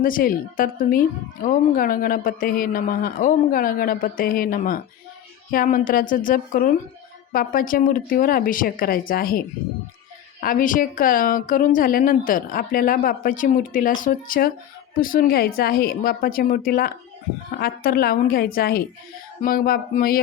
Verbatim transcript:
नसेल तर तुम्ही ओम गणगणपतेहे नमः, ओम गणगणपतेहे नमः ह्या मंत्राचा जप करून बाप्पाच्या मूर्तीवर अभिषेक करायचा आहे. अभिषेक क करून झाल्यानंतर आपल्याला बाप्पाची मूर्तीला स्वच्छ पुसून घ्यायचं आहे. बाप्पाच्या मूर्तीला अत्तर लावून घ्यायचं आहे. मग बाप